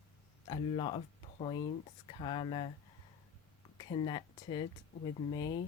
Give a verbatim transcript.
a lot of points kind of connected with me.